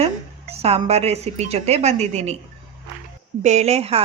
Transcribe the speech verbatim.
Sambar recipe ಜೊತೆ ಬಂದಿದ್ದೀನಿ. ಬೇಳೆ